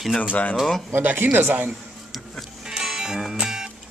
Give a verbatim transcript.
Kinderen zijn. Oh. Maar daar kinderen zijn. En